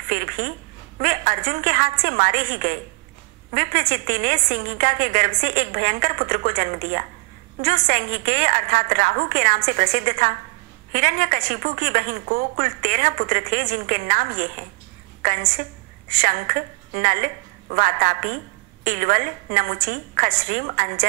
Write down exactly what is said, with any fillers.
फिर भी वे अर्जुन के हाथ से मारे ही गए। विप्रचित्ति ने सिंहिका के गर्भ से एक भयंकर पुत्र को जन्म दिया जो सैंघिकेय अर्थात राहु के नाम से प्रसिद्ध था। हिरण्यकशिपु की बहन को कुल तेरह पुत्र थे जिनके नाम ये हैं: कंस, शंख, नल, वातापी, इलवल, नमुची, खश्रीम, अंजन,